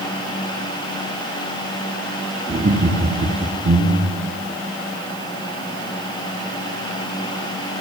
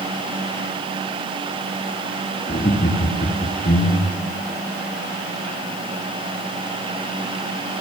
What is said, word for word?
(no speech)